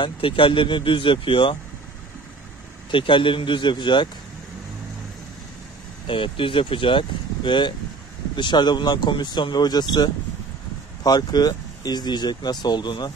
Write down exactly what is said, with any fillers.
Tekerlerini düz yapıyor. Tekerlerini düz yapacak. Evet, düz yapacak ve dışarıda bulunan komisyon ve hocası parkı izleyecek nasıl olduğunu.